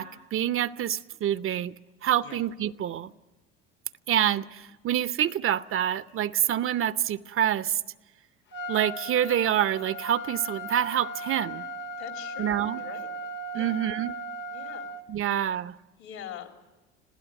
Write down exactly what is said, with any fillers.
being at this food bank, Yeah. helping people. And when you think about that, like someone that's depressed, like here they are, like helping someone that helped him, That's you true. know? You're right. Yeah. Mhm. Yeah. Yeah. Yeah.